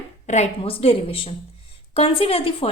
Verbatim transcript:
rightmost derivation. Consider the following.